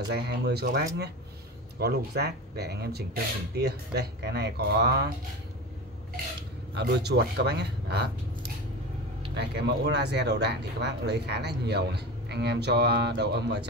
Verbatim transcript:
dây hai mươi cho bác nhé. Có lục giác để anh em chỉnh thêm chỉnh tia. Đây cái này có đuôi chuột các bác nhé. Đó. Đây cái mẫu laser đầu đạn thì các bác cũng lấy khá là nhiều này. Anh em cho đầu âm vào trong